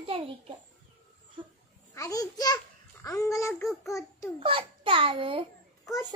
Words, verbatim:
இருக்கு. அடிச்சா அவங்களுக்கு கொத்து கொத்தாது.